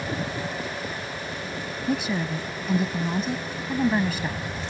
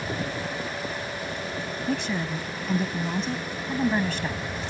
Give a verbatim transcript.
Make sure of it, and if you want it, have them burn your stove.